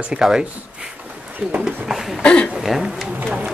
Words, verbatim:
¿Sí cabéis? Sí. Bien.